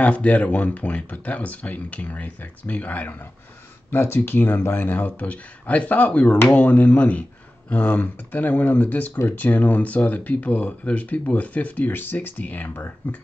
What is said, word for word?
half dead at one point, but that was fighting King Wraithix. Maybe, I don't know. Not too keen on buying a health potion. I thought we were rolling in money. Um, but then I went on the Discord channel and saw that people, there's people with fifty or sixty amber.